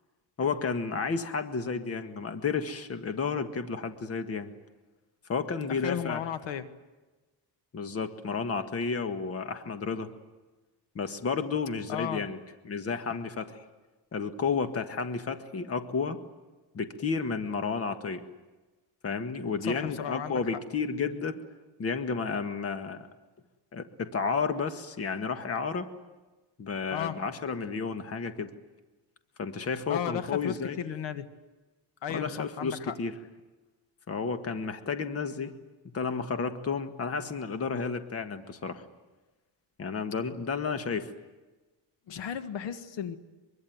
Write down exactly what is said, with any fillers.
هو كان عايز حد زي ديانج، ما قدرش الإدارة تجيب له حد زي ديانج، فهو كان اخرهم مروان بيدافع. عطية. بالظبط، مروان عطية وأحمد رضا، بس برضه مش زي اه. ديانج، مش زي حمدي فتحي. القوة بتاعت حمدي فتحي أقوى بكتير من مروان عطية، فاهمني؟ صح، وديانج بصراحة أقوى عندك حق. بكتير جدا. ديانج ما ما اتعار، بس يعني راح إعارة ب اه. عشرة مليون حاجة كده. فأنت شايف هو اه، كان دخل قوي فلوس كتير إزاي؟ للنادي. هو ايوه دخل صح، فلوس عندك حق. كتير، فهو كان محتاج الناس دي. أنت لما خرجتهم، أنا حاسس إن الإدارة هي اللي بتعند بصراحة. يعني أنا ده, ده اللي أنا شايفه. مش عارف، بحس ان